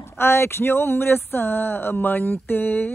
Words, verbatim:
ai nhôm resa mạnh tê